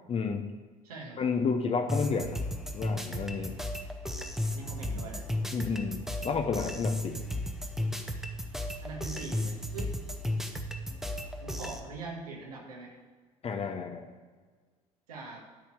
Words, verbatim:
อืมใช่มันดูกี่รอบก็ไม่เบื่อว่าเออนี่เขาเห็นด้วยอืมแล้วบางคนเราอันดับสี่อันดับสี่ขออนุญาตเปลี่ยนอันดับได้ไหมอ่าได้ได้จาก